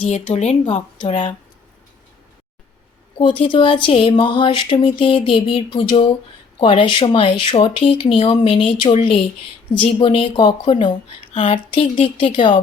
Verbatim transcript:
দিয়ে তোলেন ভক্তরা। কথিত আছে মহা অষ্টমীতে দেবীর পুজো করার সময় সঠিক নিয়ম মেনে চললে জীবনে কখনো আর্থিক দিক থেকে